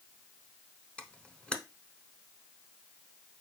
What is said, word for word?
(no speech)